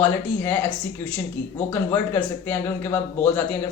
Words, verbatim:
Quality है execution की, वो कन्वर्ट कर सकते हैं। अगर उनके पास बॉल्स आती हैं, अगर